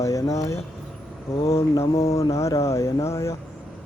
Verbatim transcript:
नारायणाय ओम नमो नारायणाय।